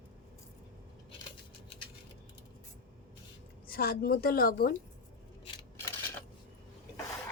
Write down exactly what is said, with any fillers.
স্বাদ মতো লবণ,